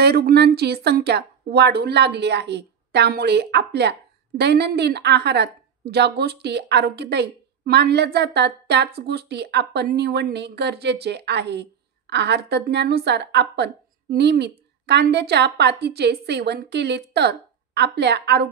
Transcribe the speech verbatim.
रुग्णांची संख्या वाढू लागली आहे। त्यामुळे आपल्या दैनंदिन आहारात ज्या गोष्टी आरोग्यदायी मानल्या जातात त्याच गोष्टी आपण निवडणे गरजेचे आहे। आहार तज्ज्ञानुसार आपण नियमित कांद्याच्या पातीचे सेवन केले तर आपल्या आरोग्य